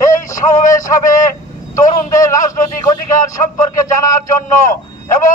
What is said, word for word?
এই সমাবেশ হবে তরুণদের রাজনৈতিক অধিকার সম্পর্কে জানার জন্য এবং